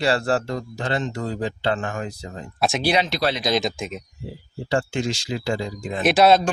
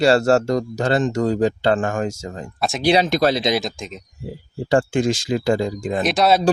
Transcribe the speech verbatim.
কে যা দুধ ধরেন দুই বের টানা হয়েছে ভাই। আচ্ছা গ্যারান্টি কয় লিটার এটার থেকে? এটা তিরিশ লিটারের গ্যারান্টি। এটা একদম